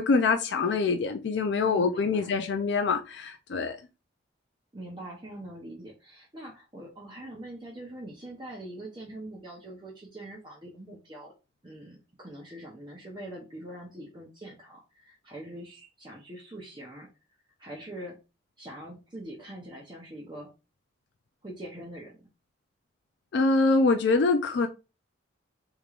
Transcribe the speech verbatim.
更加强了一点，毕竟没有我闺蜜在身边嘛，对。明白，非常能理解。那我我还想问一下，就是说你现在的一个健身目标，就是说去健身房的一个目标，嗯，可能是什么呢？是为了比如说让自己更健康，还是需想去塑形儿，还是想让自己看起来像是一个会健身的人呢？呃，我觉得可